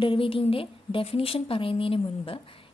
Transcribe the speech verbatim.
ഡെറിവേറ്റീവിൻ്റെ definition പറയുന്നതിന് മുൻപ്